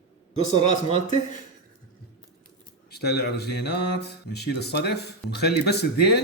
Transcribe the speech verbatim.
قص الراس مالته، نشتغل على الرجلينات، نشيل الصدف ونخلي بس الذيل